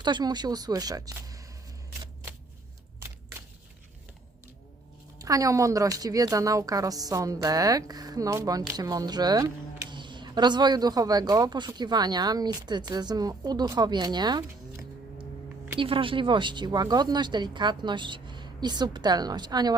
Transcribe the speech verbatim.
Ktoś musi usłyszeć. Anioł mądrości, wiedza, nauka, rozsądek. No, bądźcie mądrzy. Rozwoju duchowego, poszukiwania, mistycyzm, uduchowienie i wrażliwości, łagodność, delikatność i subtelność. Anioł